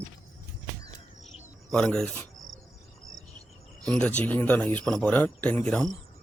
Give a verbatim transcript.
பாருங்க, இந்த ஜிக்கிங் தான் நான் யூஸ் பண்ண போகிறேன். Ten gram